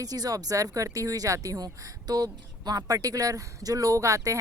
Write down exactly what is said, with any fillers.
चीज़ें ऑब्ज़र्व करती हुई जाती हूँ। तो वहाँ पर्टिकुलर जो लोग आते हैं